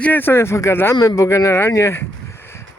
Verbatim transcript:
Dzisiaj sobie pogadamy, bo generalnie